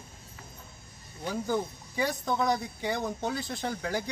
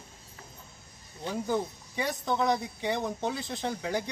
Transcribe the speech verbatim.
ಒಂದು ಕೇಸ್ ತಗೊಳ್ಳೋದಕ್ಕೆ ಒಂದು ಪೊಲೀಸ್ ಸ್ಟೇಷನ್ ಬೆಳಗ್ಗೆ